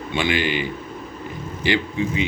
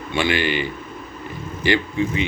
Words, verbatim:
মানে F P P